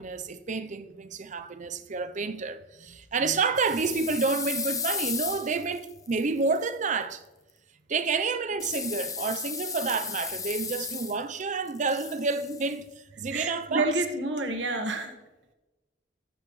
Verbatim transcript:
happiness, if painting brings you happiness, if you're a painter. And it's not that these people don't make good money. No, they make maybe more than that. Take any eminent singer or singer for that matter. They'll just do one show and they'll, they'll mint zillion of They'll bucks. get more, yeah.